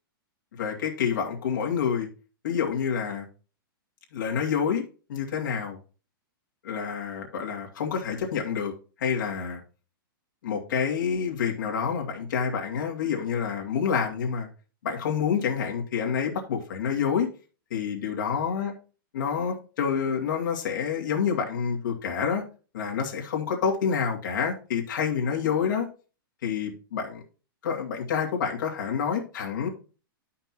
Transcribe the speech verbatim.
về cái kỳ vọng của mỗi người. Ví dụ như là lời nói dối như thế nào là, gọi là, không có thể chấp nhận được, hay là một cái việc nào đó mà bạn trai bạn á, ví dụ như là muốn làm nhưng mà bạn không muốn chẳng hạn, thì anh ấy bắt buộc phải nói dối, thì điều đó á, nó trơ nó nó sẽ giống như bạn vừa kể đó, là nó sẽ không có tốt tí nào cả. Thì thay vì nói dối đó, thì bạn có bạn trai của bạn có thể nói thẳng